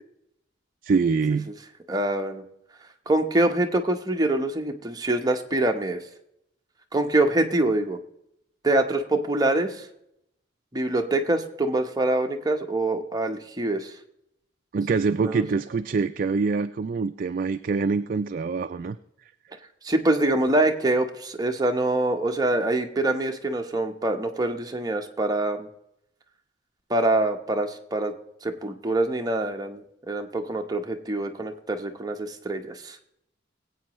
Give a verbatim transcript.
Sí, Sí. sí, sí. Ah, bueno. ¿Con qué objeto construyeron los egipcios las pirámides? ¿Con qué objetivo, digo? ¿Teatros populares, bibliotecas, tumbas faraónicas o aljibes? Aunque hace No lo poquito sé. escuché que había como un tema ahí que habían encontrado abajo, ¿no? Sí, pues digamos la de Keops, esa no, o sea, hay pirámides que no son, pa- no fueron diseñadas para, para, para, para sepulturas ni nada, eran, eran con otro objetivo de conectarse con las estrellas.